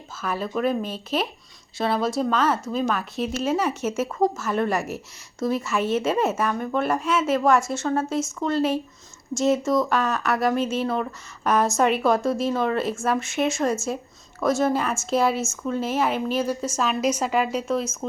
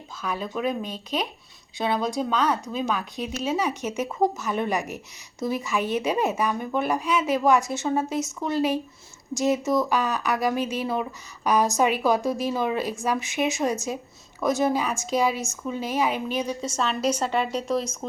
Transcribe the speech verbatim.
ভালো করে মেখে সোনা বলছে মা তুমি মাখিয়ে দিলে না খেতে খুব ভালো লাগে, তুমি খাইয়ে দেবে? তা আমি বললাম হ্যাঁ দেবো, আজকে সোনা তো স্কুল নেই, যেহেতু আগামী দিন ওর সরি গত দিন ওর এক্সাম শেষ হয়েছে, ওই জন্য আজকে আর স্কুল নেই। আর এমনি ওদের তো সানডে স্যাটারডে তো স্কুল